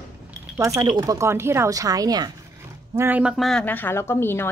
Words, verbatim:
วัสดุอุปกรณ์ที่เราใช้เนี่ยง่ายมากๆนะคะแล้วก็มีน้อย